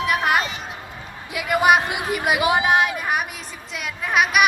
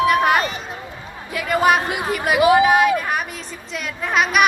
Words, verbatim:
นะคะเรียกได้ว่าครึ่งทีมเลยก็ได้นะคะมีสิบเจ็ดนะคะ